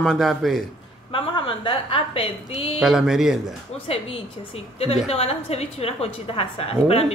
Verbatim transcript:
Mandar a pedir. Vamos a mandar a pedir para la merienda un ceviche, sí. Yo también ya. tengo ganas de un ceviche y unas conchitas asadas. Uh. Para mí